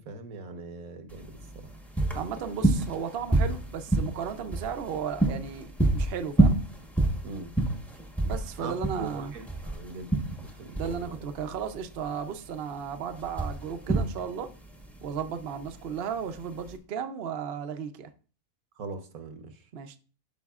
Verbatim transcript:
فاهم يعني جامد الصراحه. عامة بص هو طعمه حلو بس مقارنة بسعره هو يعني مش حلو فاهم. بس فده اللي انا ده اللي انا كنت بكلم. خلاص قشطه. بص انا هبعت بقى على الجروب كده ان شاء الله واظبط مع الناس كلها واشوف البادجت كام والغيك يعني. خلاص تمام ماشي. ماشي.